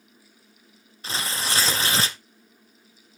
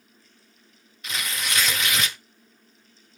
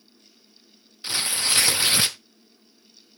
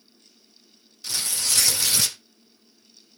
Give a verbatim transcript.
(no speech)